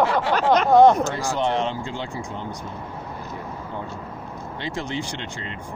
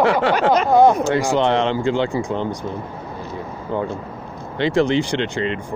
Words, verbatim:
Thanks a lot, Adam. Good luck in Columbus, man. You're welcome. I think the Leafs should have traded for